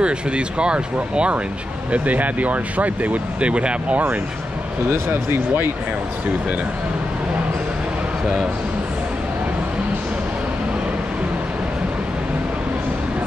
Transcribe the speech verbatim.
For these cars were orange. If they had the orange stripe, they would they would have orange. So this has the white houndstooth in it. So